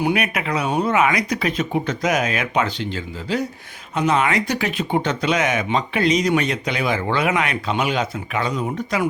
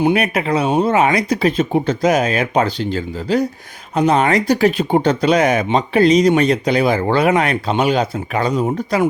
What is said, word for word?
முன்னேற்ற கழகம் வந்து ஒரு அனைத்து கட்சி கூட்டத்தை ஏற்பாடு செஞ்சுருந்தது. அந்த அனைத்து கட்சி கூட்டத்தில் மக்கள் நீதி மைய தலைவர் உலகநாயகன் கமல்ஹாசன் கலந்து கொண்டு தன்னுடைய